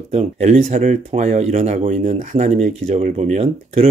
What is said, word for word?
등 엘리사를 통하여 일어나고 있는 하나님의 기적을 보면 그를